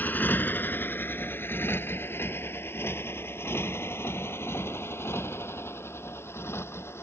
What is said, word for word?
(no speech)